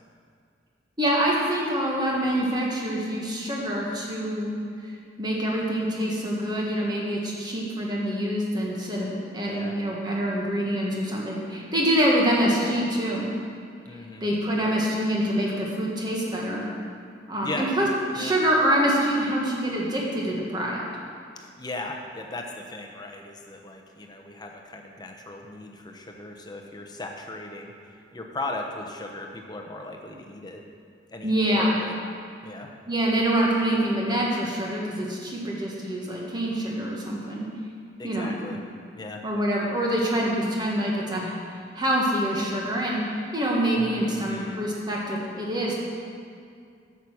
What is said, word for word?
Yeah, I think a lot of manufacturers use sugar to make everything taste so good, you know, maybe it's cheap for them to use than instead of adding, you know, better ingredients or something. They do that with M S G too. They put M S G in to make the food taste better. Um, and Yeah. plus Yep. sugar or M S G helps you get addicted to the product. Yeah, yeah, that's the thing, right? Is that like, you know, we have a kind of natural need for sugar, so if you're saturating your product with sugar, people are more likely to eat it and eat more Yeah. of it. Yeah. Yeah, and they don't wanna put anything but natural sugar because it's cheaper just to use, like, cane sugar or something, you know, Exactly. Yeah. or whatever, or they try to pretend like it's a h healthier sugar and, you know, maybe in some respect it it is